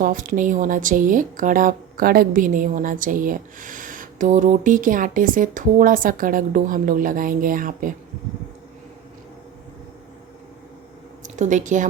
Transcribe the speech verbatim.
Soft नहीं होना चाहिए, कड़क कड़क भी नहीं होना चाहिए। तो रोटी के आटे से थोड़ा सा कड़क डो हम लोग लगाएंगे यहाँ पे। तो देखिए हम